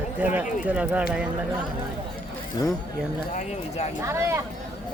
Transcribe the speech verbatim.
त्याला त्याला गाडा यांना गाडा यांना